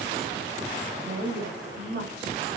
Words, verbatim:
Much.